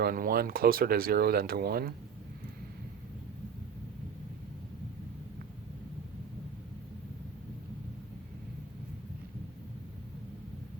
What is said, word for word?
and one, closer to zero than to one.